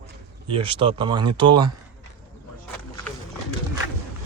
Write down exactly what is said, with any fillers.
Є штатна магнітола.